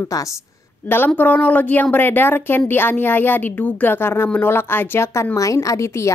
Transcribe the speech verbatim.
tuntas. Dalam kronologi yang beredar, Ken dianiaya diduga karena menolak ajakan main Aditya